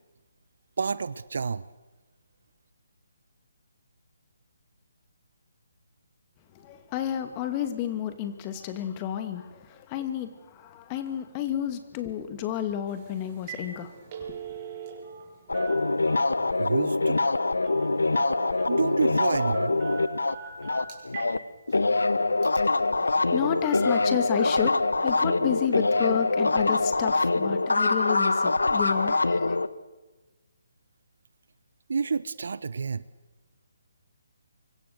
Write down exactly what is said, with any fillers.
Part of the charm. I have always been more interested in drawing. I need I, I used to draw a lot when I was younger. Used to. Don't you draw anymore? Not as much as I should. I got busy with work and other stuff, but I really miss it, you know. You should start again.